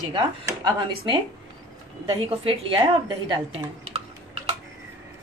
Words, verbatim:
अब हम इसमें दही को फेंट लिया है, अब दही डालते हैं।